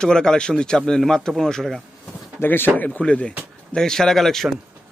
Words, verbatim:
করে কালেকশন দিচ্ছে আপনাদের মাত্র পনেরোশো টাকা। দেখেন খুলে দেয়, দেখেন সেরা কালেকশন